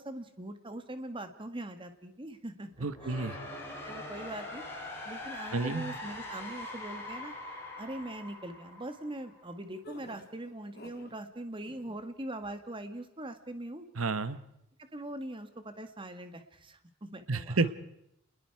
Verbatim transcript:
सब झूठ था, उस टाइम मैं बातों में आ जाती थी। ओके। चलो कोई बात नहीं, लेकिन हाँ आज जी। वो स मेरे सामने ऐसे बोलते हैं ना, "अरे! मैं निकल गया।" बस मैं अभी देखो मैं रास्ते में पहुँच गया हूँ, रास्ते में भई हॉर्न की आवाज़ तो आएगी उसको, रास्ते में हूँ। हाँ। कहते वो नहीं है, उसको पता है साइलेंट है। मैं कहा वाह!